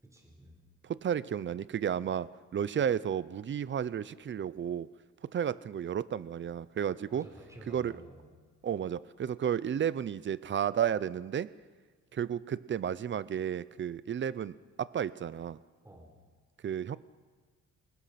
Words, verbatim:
포탈이 기억나니? 그게 아마 러시아에서 무기화를 시키려고 포탈 같은 걸 열었단 말이야. 그래가지고 맞아, 나 그거를 기억난다. 어 맞아. 그래서 그걸 일레븐이 이제 닫아야 되는데 결국 그때 마지막에 그 일레븐 아빠 있잖아. 어, 그 형